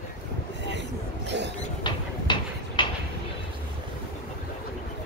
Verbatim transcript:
(no speech)